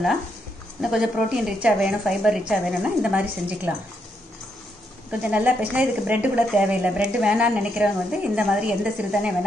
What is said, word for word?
இன்னும் கொஞ்சம் ப்ரோட்டீன் ரிச்சாக வேணும், ஃபைபர் ரிச்சாக வேணும்னா இந்த மாதிரி செஞ்சுக்கலாம். கொஞ்சம் நல்லா பேசினா இதுக்கு பிரெட்டு கூட தேவையில்லை. பிரெட்டு வேணான்னு நினைக்கிறவங்க வந்து இந்த மாதிரி எந்த சிறுதானே வேணால்